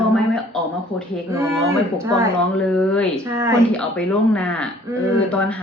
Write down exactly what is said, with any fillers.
พ่อแม่ไม่ออกมาโปรเทคน้องไม่ปกป้องน้องเลยคนที่เอาไปลงน่ะเออตอน